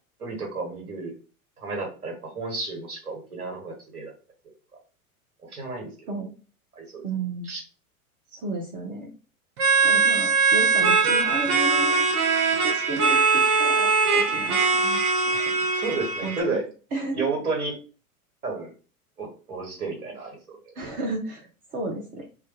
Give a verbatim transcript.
海とかを見るためだったら、やっぱ本州もしくは沖縄の方が綺麗だったりとか、沖縄ないんですけど、ありそうです、うん。そうですよね。まあ、良さどっちもあるなぁ。景色が行ってきたら沖縄ですね。そうですね。それぞれ用途に多分応じてみたいなのありそうで。そうですね。